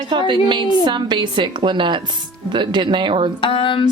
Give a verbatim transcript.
I thought Target. They made some basic Lynette's, didn't they? Or um.